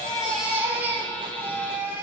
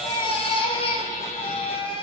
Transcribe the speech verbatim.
(no speech)